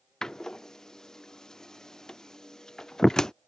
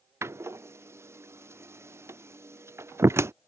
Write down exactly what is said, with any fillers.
(no speech)